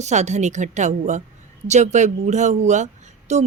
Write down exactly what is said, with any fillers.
साधन इकट्ठा हुआ। जब वह बूढ़ा हुआ तो